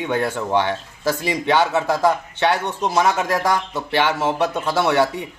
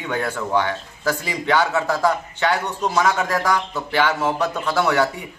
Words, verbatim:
वजह से हुआ है। तस्लीम प्यार करता था, शायद वो उसको मना कर देता तो प्यार मोहब्बत तो ख़त्म हो जाती,